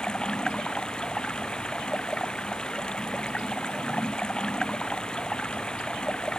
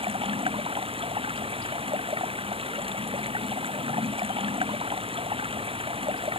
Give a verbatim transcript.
(no speech)